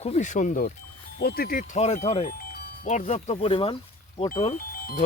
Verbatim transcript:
খুবই সুন্দর। প্রতিটি থরে থরে পর্যাপ্ত পরিমাণ পটল